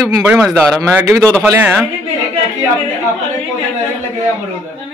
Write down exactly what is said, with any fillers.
बड़े मजेदार है। मैं आगे भी दो दफा ले आया।